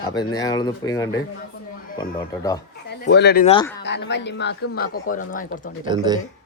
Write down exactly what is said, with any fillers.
അപ്പൊ ഇന്ന് ഞങ്ങളൊന്ന് പോയി കണ്ട് കൊണ്ടോട്ടോ കേട്ടോ. പോലടിന്നാ എന്ത്